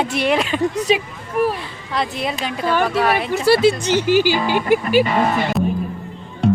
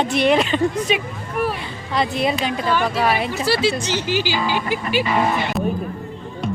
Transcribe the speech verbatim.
Ajiel Ajiel ganti apa guys?